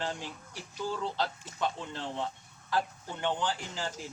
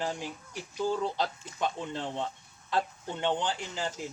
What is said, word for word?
naming ituro at ipaunawa at unawain natin